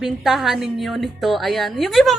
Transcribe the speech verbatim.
bintahan ninyo nito. Ayan. Yung iba